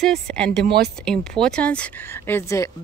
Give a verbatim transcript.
and the most important is the